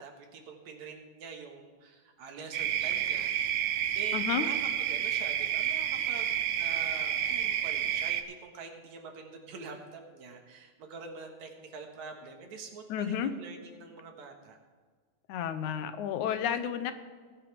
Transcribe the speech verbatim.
Sabi tipong pinrint niya yung, ah, lesson plan niya, eh, Uh-huh. nakakapag-ano siya, 'di ba, nakakapag, ah, turo pa rin siya. Yung tipong kahit hindi niya mapindot yung laptop niya, magkaroon man ng technical problem, eh, di smooth pa rin yung Mhm. learning ng mga bata. Tama, oo, lalo na